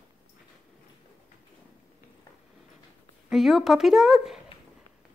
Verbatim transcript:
Are you a puppy dog?